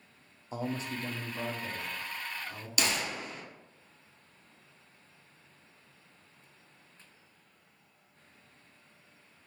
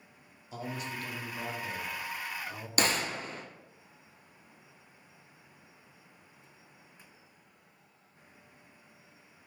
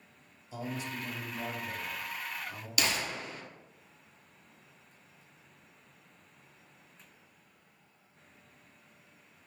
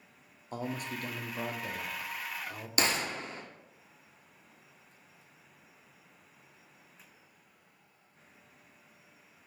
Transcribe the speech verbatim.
how much people will got that. How